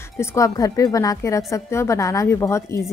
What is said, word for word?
तो इसको आप घर पे बना के रख सकते हो और बनाना भी बहुत ईजी